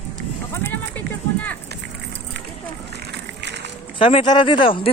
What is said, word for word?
O, kami naman picture muna. Dito. Sammy, tara dito. Dito.